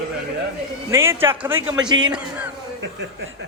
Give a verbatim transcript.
ਨਹੀਂ ਇਹ ਚੱਕਦਾ ਇੱਕ ਮਸ਼ੀਨ